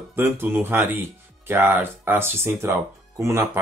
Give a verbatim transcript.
tanto no Hari, que é a haste central, como na parte